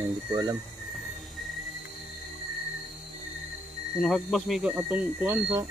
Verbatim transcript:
Hindi ko alam. Ano hagbas may atong kuan sa